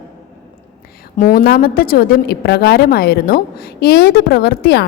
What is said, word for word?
മൂന്നാമത്തെ ചോദ്യം ഇപ്രകാരമായിരുന്നു: ഏത് പ്രവൃത്തിയാണ്